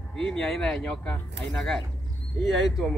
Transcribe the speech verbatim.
Hii ni aina ya nyoka, aina gani? Hii haitwa